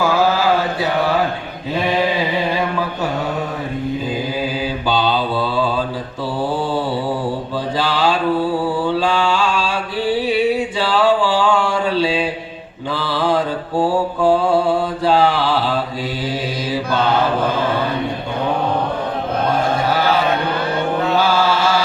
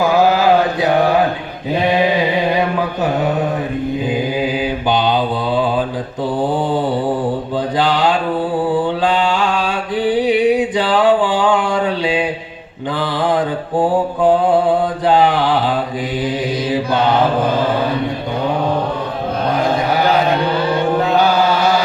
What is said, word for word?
જાન કેમ કરીએ બાવન તો બજારું લાગી જવર લે નર કોક જાગે બાવન તો